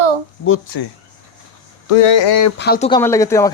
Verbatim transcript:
বুঝছি তুই এই ফালতু কামের লাগে তুই আমাকে